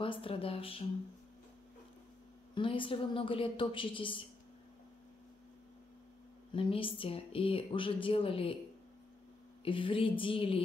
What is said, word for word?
пострадавшим. Но если вы много лет топчетесь на месте и уже делали, вредили